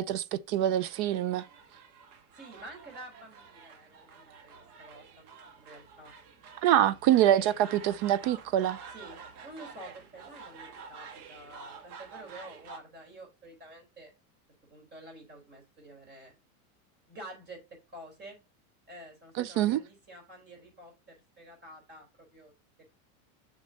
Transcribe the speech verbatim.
retrospettiva del film. Sì, ma anche da bambina ero questa cosa, in realtà. Ah, quindi l'hai già capito fin da piccola. Sì, non lo so perché sai quando ti capita. Tant'è vero che ho, guarda, io solitamente a un certo punto della vita ho smesso di avere gadget e cose. Eh, sono stata una Mhm. grandissima fan di Harry Potter, sfegatata, proprio